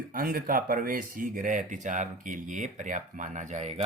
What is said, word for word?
अंग का प्रवेश ही ग्रह अतिचार के लिए पर्याप्त माना जाएगा।